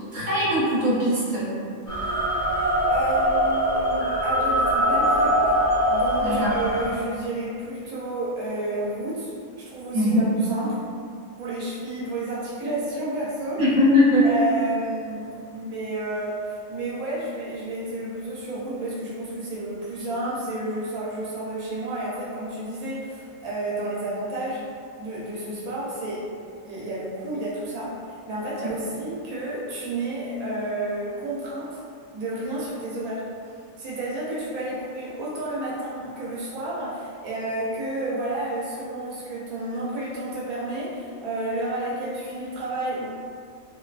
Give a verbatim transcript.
Très beaucoup d'pistes. C'est la plus simple pour les chevilles, pour les articulations perso. euh, mais, euh, mais ouais, je vais, je vais être plutôt sur route parce que je pense que c'est le plus simple, c'est je sors, je sors de chez moi et en fait, comme tu disais, euh, dans les avantages de, de ce sport, c'est il y a le coût, il y a tout ça, mais en fait, il y a aussi que tu n'es euh, contrainte de rien sur tes horaires. C'est-à-dire que tu peux aller courir autant le matin que le soir. Euh, que voilà, selon ce que ton emploi du temps te permet, euh, l'heure à laquelle tu finis le travail,